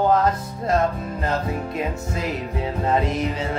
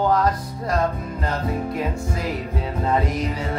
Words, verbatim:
Washed up, nothing can save him, not even